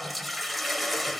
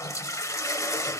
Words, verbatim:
(no speech)